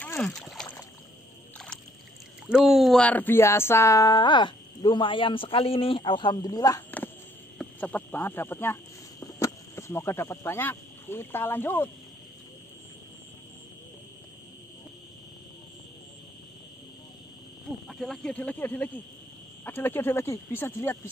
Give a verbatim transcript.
Luar biasa, lumayan sekali nih, alhamdulillah. Cepet banget dapatnya. Semoga dapat banyak. Kita lanjut. Uh, ada lagi, ada lagi, ada lagi. Ada lagi, ada lagi. Bisa dilihat, bisa.